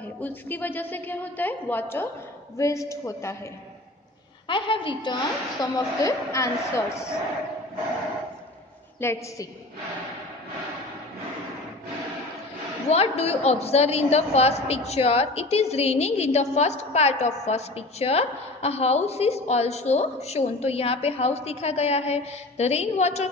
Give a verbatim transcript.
है, उसकी वजह से क्या होता है, वाटर वेस्ट होता है। I have return some of the answers, let's see. What do you observe in the first picture? It is raining in the first part of first picture. A house is also shown. तो यहाँ पे house दिखा गया है. The rain water